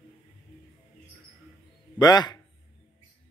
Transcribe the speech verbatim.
Bah.